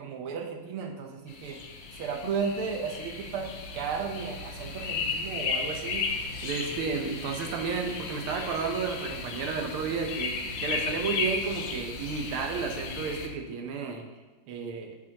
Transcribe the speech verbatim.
como voy a Argentina, entonces dije, ¿será prudente así de que practicar mi acento argentino o algo así? Este, entonces también, porque me estaba acordando de nuestra compañera del otro día, que, que le sale muy bien como que imitar el acento este que tiene, eh,